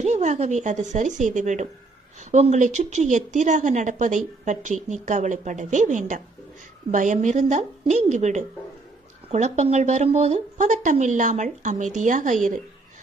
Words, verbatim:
விரைவாகவே அது சரி செய்துவிடும். உங்களை சுற்றி எத்திராக நடப்பதை பற்றி நீ கவலைப்படவே வேண்டாம். பயம் இருந்தால் நீங்கிவிடு. குழப்பங்கள் வரும்போது பதட்டம் இல்லாமல் அமைதியாக இரு.